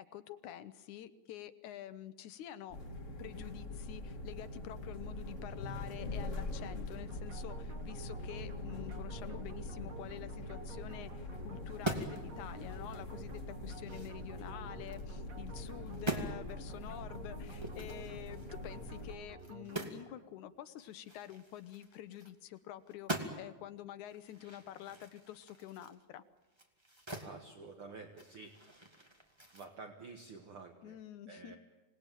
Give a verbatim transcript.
Ecco, tu pensi che ehm, ci siano pregiudizi legati proprio al modo di parlare e all'accento? Nel senso, visto che mh, conosciamo benissimo qual è la situazione culturale dell'Italia, no? La cosiddetta questione meridionale, il sud eh, verso nord, e tu pensi che mh, in qualcuno possa suscitare un po' di pregiudizio proprio eh, quando magari sente una parlata piuttosto che un'altra? Assolutamente sì, ma tantissimo anche. Mm. Eh,